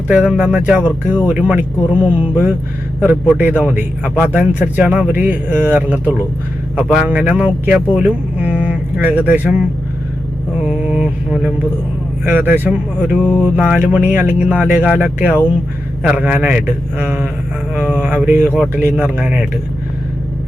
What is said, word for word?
പ്രത്യേകത എന്താണെന്ന് വെച്ചാൽ അവർക്ക് ഒരു മണിക്കൂർ മുമ്പ് റിപ്പോർട്ട് ചെയ്താൽ മതി. അപ്പോൾ അതനുസരിച്ചാണ് അവർ ഇറങ്ങത്തുള്ളൂ. അപ്പോൾ അങ്ങനെ നോക്കിയാൽ പോലും ഏകദേശം ഏകദേശം ഒരു നാല് മണി അല്ലെങ്കിൽ നാലേകാലൊക്കെ ആവും ഇറങ്ങാനായിട്ട്, അവർ ഹോട്ടലിൽ നിന്ന് ഇറങ്ങാനായിട്ട്.